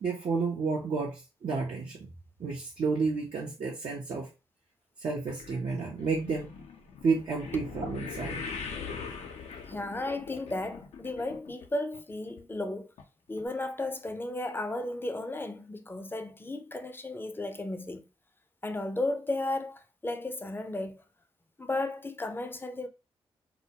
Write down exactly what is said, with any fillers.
They follow what got their attention, which slowly weakens their sense of self-esteem and uh, make them feel empty from inside. Yeah, I think that the why people feel low even after spending an hour in the online because a deep connection is like a missing. And although they are like a surrounded, but the comments and the